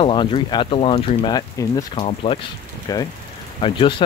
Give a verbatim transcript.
laundry at the laundromat in this complex. Okay, I just